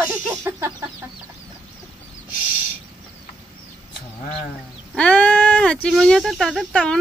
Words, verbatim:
Ah, hachimunya tuh tak tahu.